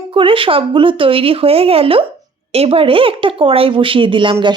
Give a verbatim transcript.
করে সবগুলো তৈরি হয়ে গেল। এবারে একটা কড়াই বসিয়ে দিলাম গ্যাস।